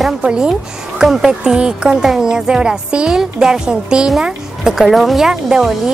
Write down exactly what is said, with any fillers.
trampolín competí contra niñas de Brasil, de Argentina, de Colombia, de Bolivia.